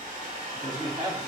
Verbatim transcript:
Because we have